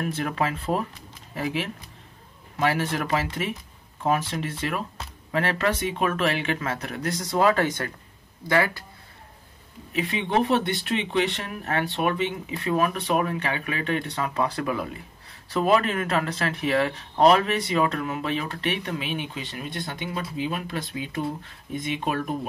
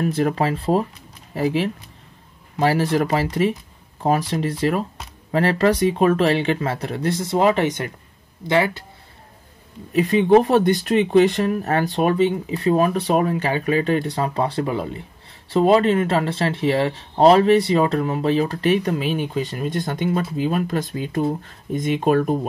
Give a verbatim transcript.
zero point four, again minus zero point three, constant is zero. When I press equal to, I will get method. This is what I said, that if you go for these two equation and solving, if you want to solve in calculator, it is not possible only. So what you need to understand here, always you have to remember, you have to take the main equation, which is nothing but v one plus v two is equal to one.